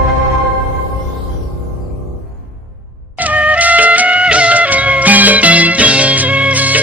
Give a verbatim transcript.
(no speech)